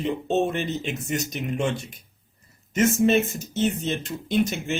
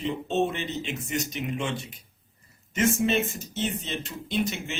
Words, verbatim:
your already existing logic. This makes it easier to integrate